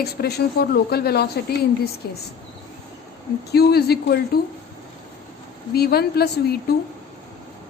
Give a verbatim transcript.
expression for local velocity in this case. And Q is equal to V one plus V two